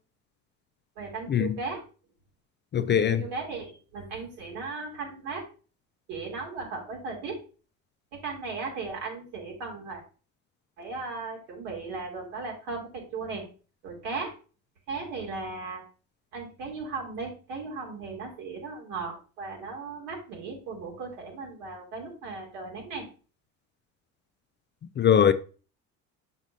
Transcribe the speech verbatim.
Về canh chua Ừ, cát. ok Chua em. cát thì mình ăn sẽ nó thanh mát, dễ nấu và hợp với thời tiết. Cái canh này á, thì anh sẽ cần phải, phải ờ, chuẩn bị là gồm có là thơm với cà chua nè, rồi cá. Cá thì là anh cá diếu hồng đi, cá diếu hồng thì nó sẽ rất là ngọt và nó mát mẻ bồi bổ cơ thể mình vào cái lúc mà trời nắng này. Rồi,